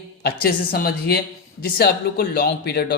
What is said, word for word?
अच्छे से समझिए, जिससे आप लोग को लॉन्ग पीरियड ऑफ